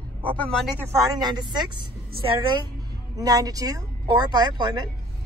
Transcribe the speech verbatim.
Open Monday through Friday, nine to six, Saturday, nine to two, or by appointment.